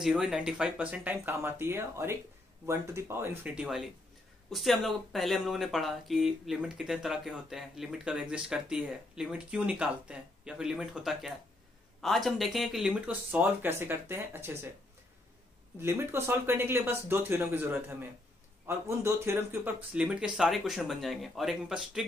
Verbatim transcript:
Zero ninety five percent time काम आती है, और एक one two the power infinity वाली। उससे हम लोग पहले हम लोगों ने पढ़ा कि लिमिट कितने तरह के होते हैं, लिमिट कब एग्जिस्ट करती है, लिमिट क्यों निकालते हैं, या फिर लिमिट होता क्या है। आज हम देखेंगे कि लिमिट को सॉल्व कैसे करते हैं अच्छे से। लिमिट को सॉल्व करने के लिए बस दो थ्योरम की जरूरत है हमें, और उन दो थ्योरम के ऊपर लिमिट के सारे क्वेश्चन बन जाएंगे। और एक मेरे पास ट्रिक